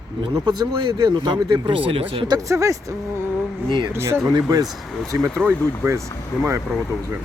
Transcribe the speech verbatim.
Воно під землею йде, ну там іде провод. Ну так це весь... Ні, вони без, ці метро йдуть без, немає проводів зверху.